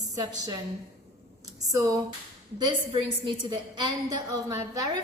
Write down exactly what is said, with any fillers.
section. So this brings me to the end of my very